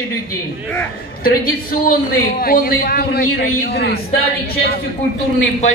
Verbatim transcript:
людей. Традиционные конные турниры и игры стали частью культурной политики.